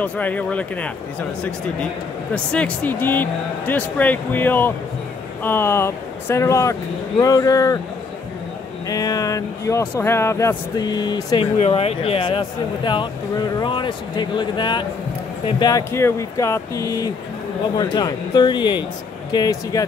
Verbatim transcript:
Right here we're looking at. These are the sixty deep. The sixty deep disc brake wheel, uh, center lock rotor, and you also have, that's the same yeah. wheel, right? Yeah, yeah that's it without the rotor on it, so you can take a look at that. Then back here we've got the, one more time, thirty-eights. Okay, so you got